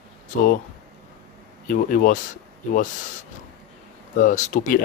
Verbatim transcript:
so it, it was it was uh, stupid